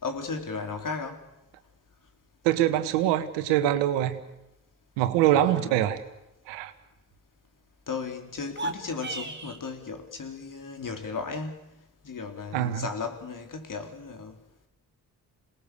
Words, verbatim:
Ông có chơi thể loại nào khác không? Tôi chơi bắn súng rồi, tôi chơi Valo rồi. Mà cũng lâu lắm không chơi rồi. Tôi chơi cũng thích chơi bắn súng mà tôi kiểu chơi ờ, nhiều thể loại á, như kiểu là À, giả lập này các kiểu.